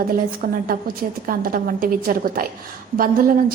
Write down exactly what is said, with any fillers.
వదిలేసుకున్న డబ్బు చేతికి అందడం వంటివి జరుగుతాయి. బంధువుల నుంచి